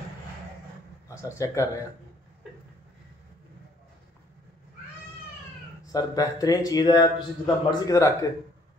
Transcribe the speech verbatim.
हाँ sir check कर रहे हैं सर, बेहतरीन चीज़ है, तुम जितना मर्जी किधर रख के